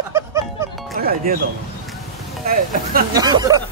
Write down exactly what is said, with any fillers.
他改接走了。哎。